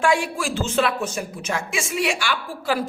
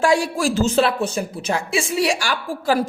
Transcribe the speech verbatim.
ये कोई दूसरा क्वेश्चन पूछा है, इसलिए आपको